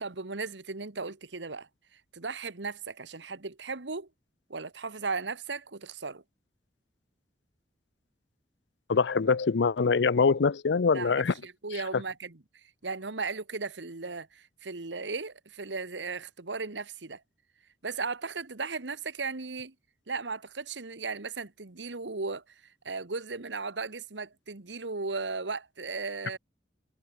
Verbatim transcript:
طب بمناسبة ان انت قلت كده بقى، تضحي بنفسك عشان حد بتحبه ولا تحافظ على نفسك وتخسره؟ اضحي بنفسي بمعنى ايه؟ اموت نفسي يعني ما ولا اعرفش يا اخويا، هما كان يعني هما قالوا كده في ال في ال ايه في الاختبار النفسي ده. بس اعتقد تضحي بنفسك يعني، لا ما اعتقدش ان يعني مثلا تديله آه، جزء من اعضاء جسمك، تديله آه، وقت